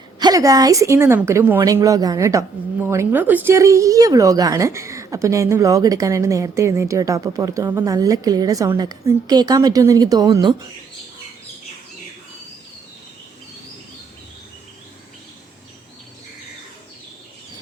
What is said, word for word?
Hello guys, ഇന്ന് നമുക്കൊരു morning വ്ളോഗാണ് കേട്ടോ. മോർണിംഗ് വ്ളോഗ് ഒരു ചെറിയ വ്ളോഗാണ്. അപ്പോൾ ഞാൻ ഇന്ന് വ്ളോഗ് എടുക്കാനായിട്ട് നേരത്തെ എഴുന്നേറ്റ് കേട്ടോ. അപ്പോൾ പുറത്ത് പോകുമ്പോൾ നല്ല കിളിയുടെ സൗണ്ടൊക്കെ നിങ്ങൾക്ക് കേൾക്കാൻ പറ്റുമെന്ന് എനിക്ക് തോന്നുന്നു.